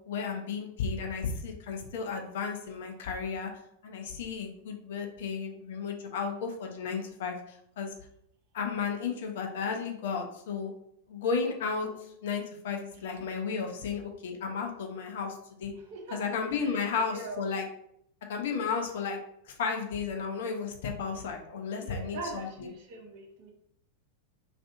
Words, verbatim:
where I'm being paid and I still can still advance in my career and I see a good, well paid remote job, I'll go for the nine to five because I'm an introvert. I hardly go out. So going out nine to five is like my way of saying, okay, I'm out of my house today. Because I can be in my house for Yeah, like I can be in my house for like five days and I will not even step outside unless I need that's something. actually same with me.